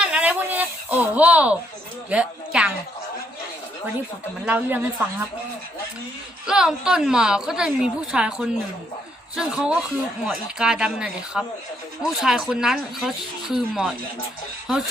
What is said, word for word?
อะไรพวกนี้นะโอ้โหเยอะจังวันนี้ผมจะมาเล่าเรื่องให้ฟังครับเริ่มต้นมาก็จะมีผู้ชายคนหนึ่งซึ่งเขาก็คือหมออีกาดำนั่นแหละครับผู้ชายคนนั้นเขาคือหมอเขา